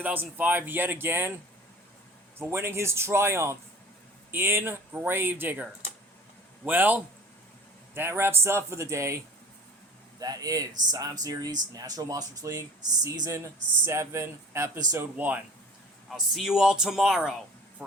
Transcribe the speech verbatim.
two thousand five yet again for winning his triumph in Gravedigger. Well, that wraps up for the day. That is Psion Series National Monsters League Season seven, Episode one. I'll see you all tomorrow